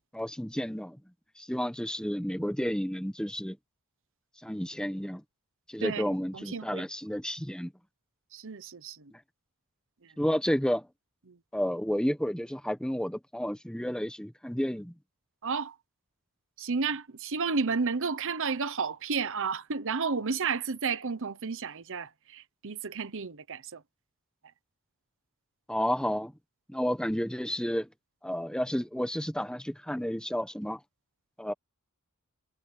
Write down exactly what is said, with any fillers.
高兴见到的。希望就是美国电影能就是像以前一样，接着给我们就是带来新的体验吧。是是是。说到这个，呃，我一会儿就是还跟我的朋友去约了一起去看电影。哦，行啊，希望你们能够看到一个好片啊，然后我们下一次再共同分享一下彼此看电影的感受。好啊好啊，那我感觉就是呃，要是我就是打算去看那个叫什么。